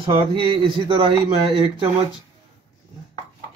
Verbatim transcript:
साथ ही इसी तरह ही मैं एक चम्मच